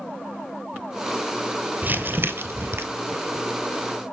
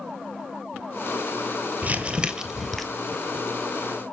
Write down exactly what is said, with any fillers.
(no speech)